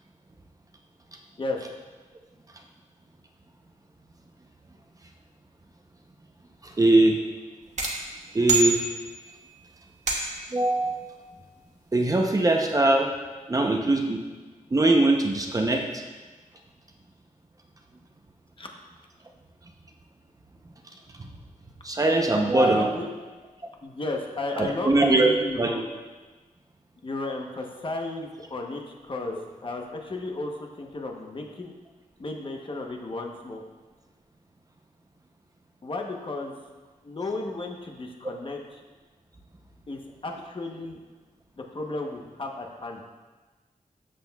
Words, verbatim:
Yes. A, a, a healthy lifestyle now includes knowing when to disconnect, silence and boredom Yeah, yes, I, I are love the way familiar, but you you emphasized on it because I was actually also thinking of making made mention of it once more. Why? Because knowing when to disconnect is actually the problem we have at hand.